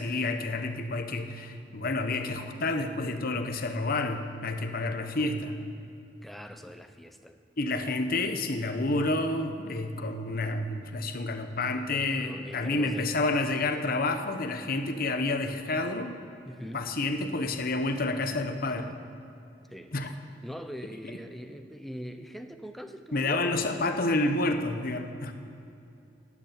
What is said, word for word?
y hay que darle tipo, hay que, bueno, había que ajustar después de todo lo que se robaron, hay que pagar la fiesta. Claro, eso de la fiesta. Y la gente sin laburo, eh, con una inflación galopante. A mí me empezaban a llegar trabajos de la gente que había dejado uh-huh. pacientes porque se había vuelto a la casa de los padres. Sí. No, y, y, y, y gente con cáncer. Me daban los zapatos del muerto, digamos.